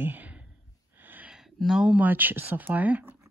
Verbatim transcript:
No much so far.